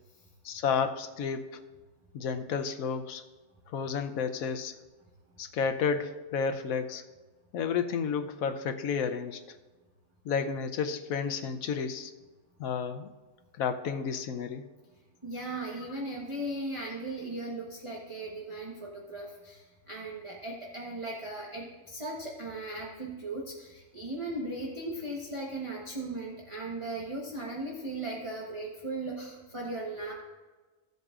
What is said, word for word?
Sharp cliff, gentle slopes, frozen patches, scattered prayer flags, everything looked perfectly arranged, like nature spent centuries uh, crafting this scenery. Yeah, even every angle here looks like a divine photograph, and at uh, like uh, at such uh, altitudes, even breathing feels like an achievement, and uh, you suddenly feel like uh, grateful for your land